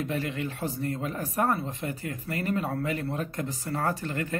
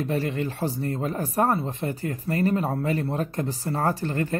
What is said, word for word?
بالغ الحزن والأسى عن وفاة اثنين من عمال مركب الصناعات الغذائية